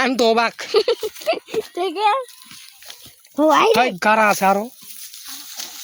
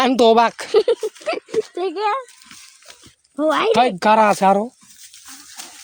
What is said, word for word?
আমি তো অবাক ঠিক আছে গাড়া আছে আরো